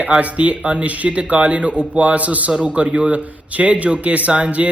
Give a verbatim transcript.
આજથી અનિશ્ચિતકાલીન ઉપવાસ શરૂ કર્યો છે. જો કે સાંજે